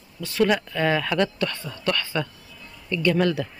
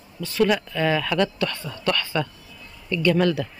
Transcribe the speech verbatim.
بصوا لا آه حاجات تحفه تحفه الجمال ده.